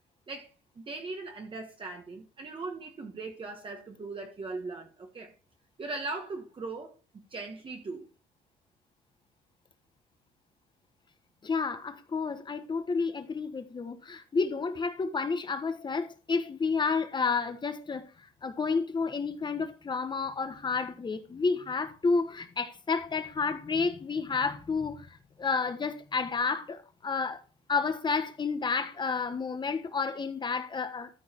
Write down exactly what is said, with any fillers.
Like they need an understanding, and you don't need to break yourself to prove that you have learned. Okay, you're allowed to grow gently too. Yeah, of course. I totally agree with you. We don't have to punish ourselves if we are uh, just uh, uh, going through any kind of trauma or heartbreak. We have to accept that heartbreak. We have to uh, just adapt uh, ourselves in that uh, moment or in that uh, uh,